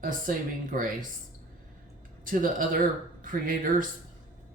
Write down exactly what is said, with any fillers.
a saving grace. To the other creators